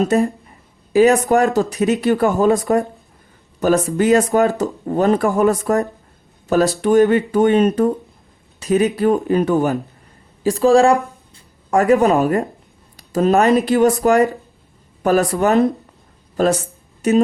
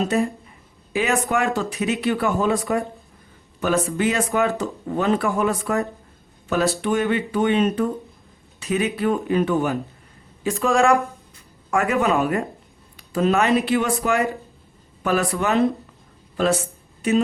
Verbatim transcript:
जानते हैं ए स्क्वायर तो थ्री क्यू का whole square plus B square तो वन का whole square plus two A B two into three Q into one. इसको अगर आप आगे बनाओगे तो nine Q square plus one plus